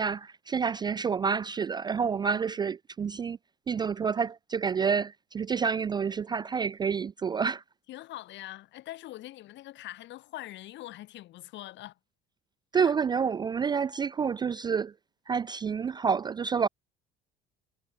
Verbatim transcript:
线下实验是我妈去的，然后我妈就是重新运动之后，她就感觉就是这项运动就是她她也可以做，挺好的呀。哎，但是我觉得你们那个卡还能换人用，还挺不错的。对，我感觉我我们那家机构就是还挺好的，就是老